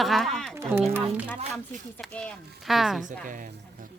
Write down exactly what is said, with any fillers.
นะคะโอ้นัดทำซีทีสแกนค่ะซีทีสแกน